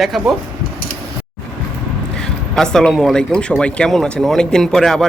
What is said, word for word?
দেখাবো। আসসালামু আলাইকুম, সবাই কেমন আছেন? অনেকদিন পরে আবার